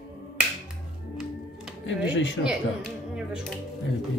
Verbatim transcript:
Najbliżej środka. Nie, nie, nie wyszło. Najlepiej.